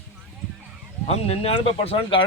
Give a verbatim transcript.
हम निन्यानवे परसेंट